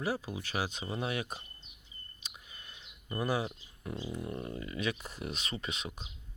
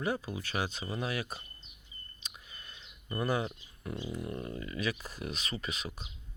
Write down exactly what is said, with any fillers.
Бля, получається, вона як, вона як супісок.